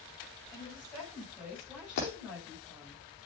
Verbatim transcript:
And as a second place, why shouldn't I be fun?